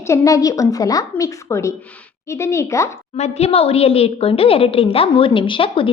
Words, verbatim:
ಚೆನ್ನಾಗಿ ಒಂದ್ಸಲ ಮಿಕ್ಸ್ ಕೊಡಿ. ಇದನ್ನೀಗ ಮಧ್ಯಮ ಉರಿಯಲ್ಲಿ ಇಟ್ಕೊಂಡು ಎರಡರಿಂದ ಮೂರು ನಿಮಿಷ ಕುದಿ